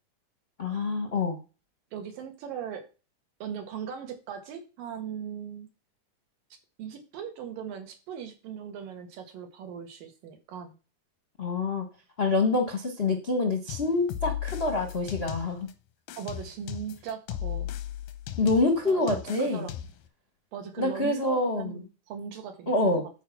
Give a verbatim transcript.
아, 어. 여기 센트럴 완전 관광지까지 한 이십 분 정도면, 십 분, 이십 분 정도면은 지하철로 바로 올 수 있으니까. 아, 아, 런던 갔을 때 느낀 건데 진짜 크더라, 도시가. 아, 맞아. 진짜 커. 너무 큰 것 같아. 진짜 크더라. 맞아. 그 나 그래서 런던은 범주가 되게 큰 것 어어. 같아.